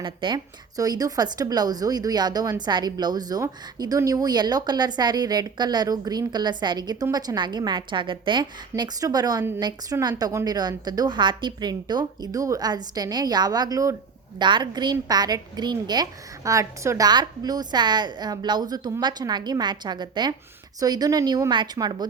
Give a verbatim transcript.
ಕಾಣುತ್ತೆ. ಸೊ ಇದು first blouse, ಇದು ಯಾವುದೋ ಒಂದು ಸ್ಯಾರಿ ಬ್ಲೌಸು. ಇದು ನೀವು yellow colour sari, red colour, green colour ಸ್ಯಾರಿಗೆ ತುಂಬ ಚೆನ್ನಾಗಿ ಮ್ಯಾಚ್ ಆಗುತ್ತೆ. ನೆಕ್ಸ್ಟು ಬರೋ ನೆಕ್ಸ್ಟು ನಾನು ತೊಗೊಂಡಿರೋ ಅಂಥದ್ದು ಹಾತಿ ಪ್ರಿಂಟು. ಇದು ಅಷ್ಟೇ, ಯಾವಾಗಲೂ dark green, parrot ಗ್ರೀನ್ಗೆ so dark blue ಸ್ಯಾ blouse ತುಂಬ ಚೆನ್ನಾಗಿ ಮ್ಯಾಚ್ ಆಗುತ್ತೆ. ಸೊ ಇದನ್ನು ನೀವು ಮ್ಯಾಚ್ ಮಾಡ್ಬೋದು.